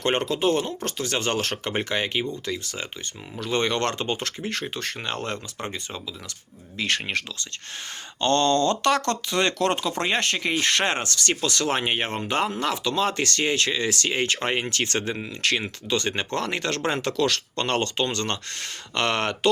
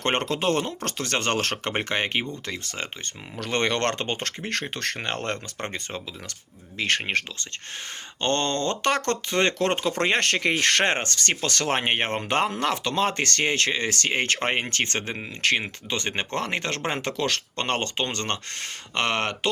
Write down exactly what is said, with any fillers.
кольор кодовий, ну просто взяв залишок кабелька, який був, та і все. Тобто, можливо, його варто було трошки більшої товщини, але насправді цього буде більше, ніж досить. От так от, коротко про ящики. І ще раз, всі посилання я вам дам на автомати, сі ейч ай ен ті, це Chint, досить непоганий теж бренд, також аналог Томзена.